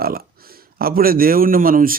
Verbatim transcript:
అలా అప్పుడే దేవుణ్ణి మనం